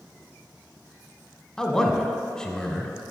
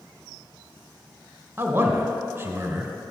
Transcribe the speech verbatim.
I wonder, she murmured,